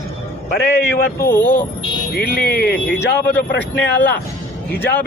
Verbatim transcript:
ಬರೇ ಇವತ್ತು ಇಲ್ಲಿ ಹಿಜಾಬದ ಪ್ರಶ್ನೆ ಅಲ್ಲ, ಹಿಜಾಬ್